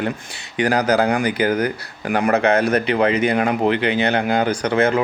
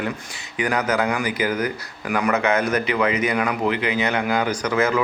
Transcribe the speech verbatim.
ഇതിനകത്ത് ഇറങ്ങാൻ നിൽക്കരുത്. നമ്മുടെ കാല് തട്ടി വഴുതി എങ്ങാനും പോയി കഴിഞ്ഞാൽ അങ്ങ് ആ റിസർവെയറിലോട്ട്